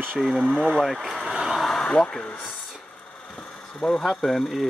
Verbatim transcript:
machine and more like lockers. So what will happen is